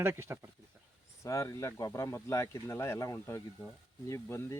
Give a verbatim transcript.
ಹೇಳಕ್ಕೆ ಇಷ್ಟಪಡ್ತೀನಿ sir. Sir ಇಲ್ಲ ಗೊಬ್ಬರ ಮೊದಲು ಹಾಕಿದ್ನೆಲ್ಲ ಎಲ್ಲ ಹೊಂಟೋಗಿದ್ದು, ನೀವು ಬಂದು